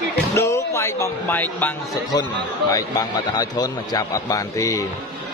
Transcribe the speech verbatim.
được bay bằng bay bằng sự thôn bay bằng mà ta hơi thôn mà chạp ở bàn thì